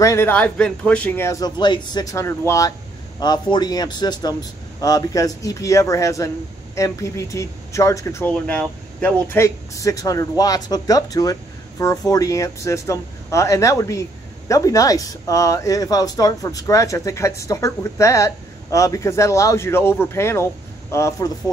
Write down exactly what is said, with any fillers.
Granted, I've been pushing as of late six hundred watt, uh, forty amp systems uh, because E P Ever has an M P P T charge controller now that will take six hundred watts hooked up to it for a forty amp system, uh, and that would be that would be nice. Uh, if I was starting from scratch, I think I'd start with that uh, because that allows you to over panel uh, for the